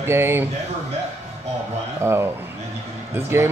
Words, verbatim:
game. Uh, this game